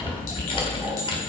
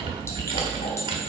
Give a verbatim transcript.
(no speech)